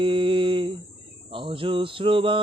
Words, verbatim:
অজস্র